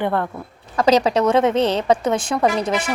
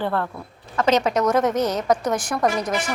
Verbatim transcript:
உறவாகும். அப்படிப்பட்ட உறவவே பத்து வருஷம் பதினஞ்சு வருஷம்